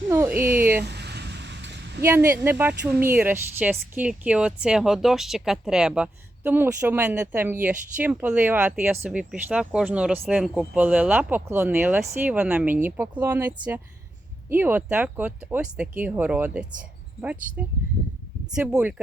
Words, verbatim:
Ну і я не, не бачу міри ще, скільки оцього дощика треба. Тому що в мене там є з чим поливати. Я собі пішла, кожну рослинку полила, поклонилася, і вона мені поклониться. І отак от ось такий городець. Бачите? Цибулька.